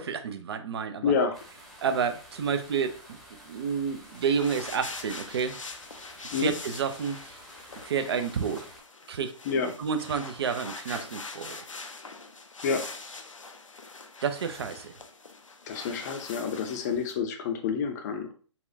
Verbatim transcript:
an die Wand malen, aber, ja. aber zum Beispiel, der Junge ist achtzehn, okay? Wird besoffen, fährt einen tot, kriegt ja. fünfundzwanzig Jahre im Knast mit Freude. Ja. Das wäre scheiße. Das wäre scheiße, ja, aber das ist ja nichts, was ich kontrollieren kann.